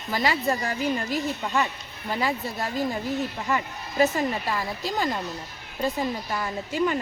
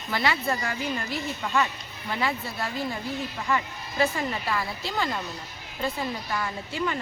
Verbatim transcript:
मनात जगावी नवी ही पहाट, मनात जगावी नवी ही पहाट, प्रसन्नता आणते मना मना, प्रसन्नता आणते मना.